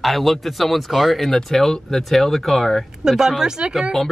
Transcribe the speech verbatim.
I looked at someone's car and the tail, the tail of the car. The, the bumper trunk, sticker? The bumper